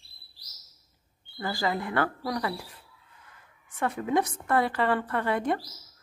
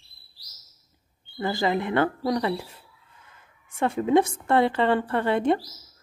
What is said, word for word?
نرجع لهنا ونغلف صافي. بنفس الطريقه غنبقى غاديه